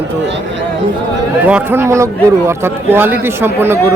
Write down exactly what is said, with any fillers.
গঠনমূলক গরু অর্থাৎ কোয়ালিটি সম্পন্ন গরু